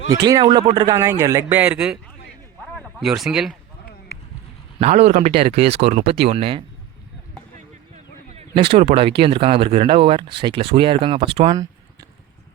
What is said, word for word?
இங்கே க்ளீனாக உள்ளே போட்டிருக்காங்க. இங்கே லெக் பே ஆயிருக்கு. இங்கே ஒரு சிங்கிள். நாலு ஓவர் கம்ப்ளீட்டாக இருக்குது. ஸ்கோர் முப்பத்தி ஒன்று. நெக்ஸ்ட் ஓவர் போட விக்கி வந்திருக்காங்க. அவருக்கு ரெண்டாவது ஓவர். ஸ்ட்ரைக்கில் சூர்யா இருக்காங்க. First one